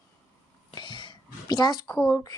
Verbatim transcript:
Biraz korkuyorum.